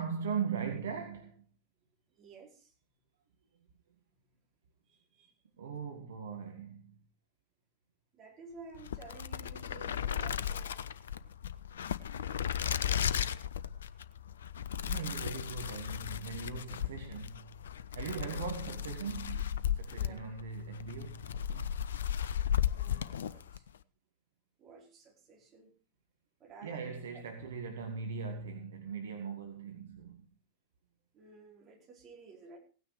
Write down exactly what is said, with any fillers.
Armstrong right at? Yes. Oh boy. That is why I'm telling you to get No, you're very good at when you Succession. Have you heard about Succession? Succession what? on the H B O? Watch Succession. But I Yeah, it's, haven't. it's actually that a media thing, that media mogul thing. So Mm, it's a series, right?